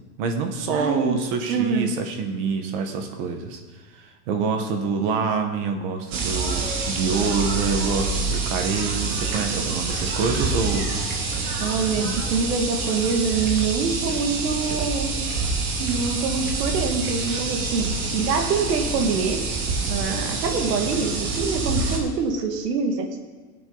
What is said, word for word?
Mas não só o Ai, sushi, uhum. sashimi, só essas coisas. Eu gosto do lamen, eu gosto do gyoza, eu gosto do kare. Você conhece alguma dessas coisas ou... Olha, de comida japonesa eu não tô muito, não tô muito por dentro. Então, assim, já tentei comer, ah, sabe bolinhas? Assim, né? Como chama aquilo? Sushi, gente?